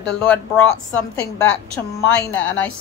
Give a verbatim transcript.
The Lord brought something back to mind, and I